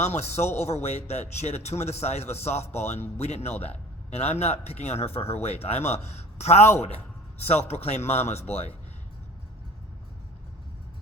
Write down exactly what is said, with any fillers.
Mom was so overweight that she had a tumor the size of a softball, and we didn't know that. And I'm not picking on her for her weight. I'm a proud, self-proclaimed mama's boy.